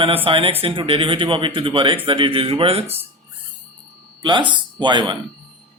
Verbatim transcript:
minus sin x into derivative of e to the power x, that is e to the power x plus y one.